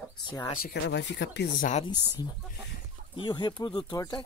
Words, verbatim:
Você acha que ela vai ficar pesada em cima. E o reprodutor tá